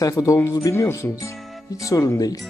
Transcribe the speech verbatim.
sayfada olduğunuzu bilmiyor musunuz? Hiç sorun değil.